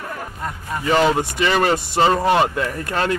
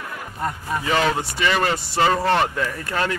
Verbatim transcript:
Yo, the steering wheel's so hot that he can't even